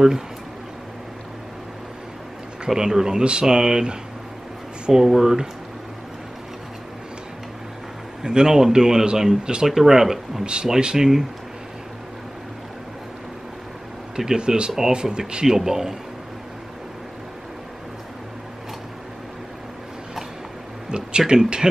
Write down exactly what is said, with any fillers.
cut under it on this side, forward, and then all I'm doing is I'm just like the rabbit, I'm slicing to get this off of the keel bone. The chicken tendon